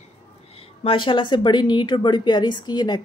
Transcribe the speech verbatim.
माशाल्लाह से बड़ी नीट और बड़ी प्यारी इसकी ये नेक